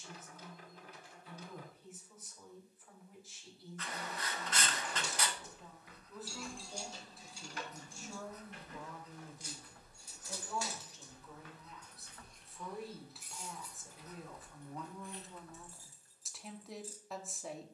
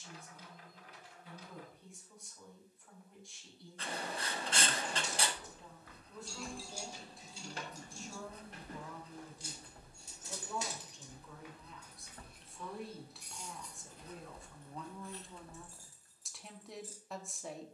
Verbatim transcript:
easily into a peaceful sleep from which she easily dawn. It was not long to feel maturing and broadening again. At large in the great house, free to pass at will from one room to another, tempted of Satan.